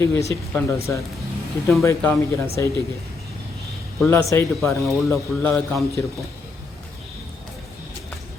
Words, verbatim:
Visit பண்ணுறோம் sir. இட்டுன்னு போய் காமிக்கிறேன் சைட்டுக்கு. ஃபுல்லாக சைட்டு பாருங்கள், உள்ளே ஃபுல்லாகவே காமிச்சிருப்போம்.